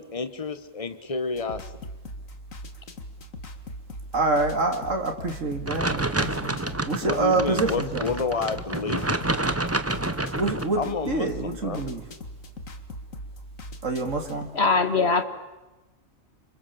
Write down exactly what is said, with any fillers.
interest and curiosity. All right, I, I appreciate that. What's your uh, position? What, what do I believe? What, what, I'm a yeah, Muslim, what you bro. believe? Are you a Muslim? Uh, yeah.